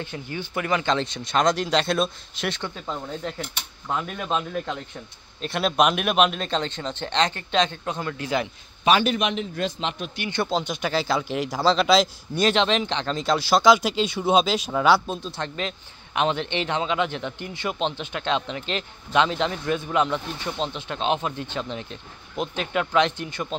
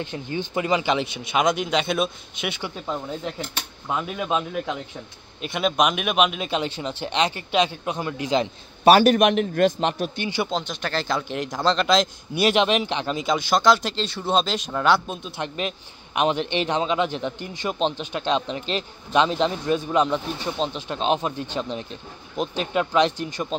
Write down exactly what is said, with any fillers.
দেখেন হিউজ পরিমাণ কালেকশন, সারাদিন দেখালো শেষ করতে পারবো না। এই দেখেন বান্ডিলে বান্ডিলে কালেকশন, এখানে বান্ডিলে বান্ডিলে কালেকশন আছে, এক একটা এক এক রকমের ডিজাইন। বান্ডিল বান্ডিল ড্রেস মাত্র তিনশো পঞ্চাশ টাকায় কালকের এই ধামাকাটায় নিয়ে যাবেন। আগামীকাল সকাল থেকেই শুরু হবে, সারা রাত পর্যন্ত থাকবে আমাদের এই ধামাকাটা, যেটা তিনশো পঞ্চাশ টাকায় আপনাদেরকে দামি দামি ড্রেসগুলো আমরা তিনশো পঞ্চাশ টাকা অফার দিচ্ছি আপনাদেরকে, প্রত্যেকটার প্রাইস তিনশো